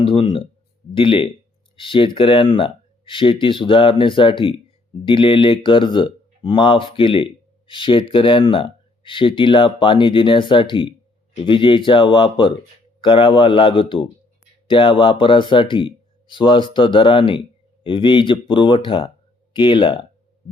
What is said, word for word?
बांधून दिले. शेतकऱ्यांना शेती सुधारणेसाठी दिलेले कर्ज माफ केले. शेतकऱ्यांना शेतीला पाणी देण्यासाठी विजेचा वापर करावा लागतो. त्या वापरासाठी स्वस्त दराने वीज पुरवठा केला.